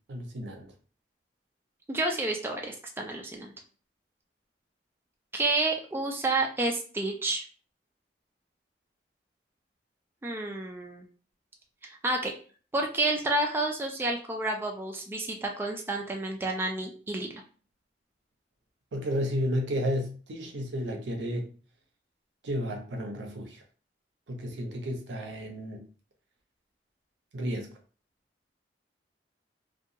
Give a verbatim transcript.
Alucinante. Yo sí he visto varias que están alucinando. ¿Qué usa Stitch? Hmm. Ah, ok. Porque el trabajador social Cobra Bubbles visita constantemente a Nani y Lilo. Porque recibe una queja de Stitch y se la quiere llevar para un refugio. Porque siente que está en riesgo.